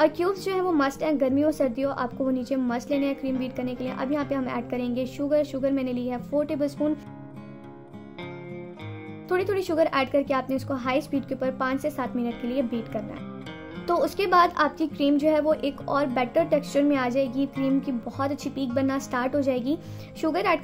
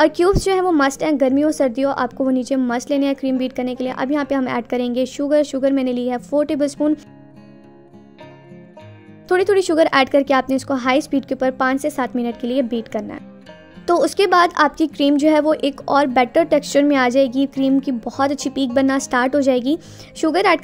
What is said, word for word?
और क्यूब्स जो है वो मस्ट हैं, गर्मियों सर्दियों आपको वो नीचे मस्ट लेने हैं क्रीम बीट करने के लिए। अब यहाँ पे हम ऐड करेंगे शुगर। शुगर मैंने ली है फोर टेबल स्पून। थोड़ी थोड़ी शुगर ऐड करके आपने इसको हाई स्पीड के ऊपर पाँच से सात मिनट के लिए बीट करना है। तो उसके बाद आपकी क्रीम जो है वो एक और बेटर टेक्सचर में आ जाएगी, क्रीम की बहुत अच्छी पीक बनना स्टार्ट हो जाएगी। Sugar add